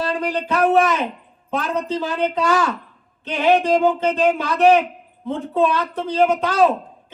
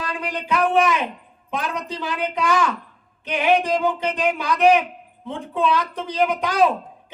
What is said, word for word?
में लिखा हुआ है, पार्वती माँ ने कहा कि हे देवों के देव महादेव, मुझको आज तुम ये बताओ